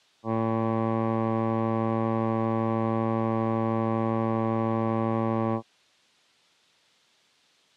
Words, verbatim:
(no speech)